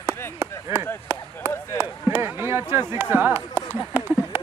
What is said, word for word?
నీ వచ్చా సిక్స్